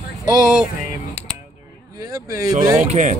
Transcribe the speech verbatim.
Oh. Yeah, baby. So the whole can.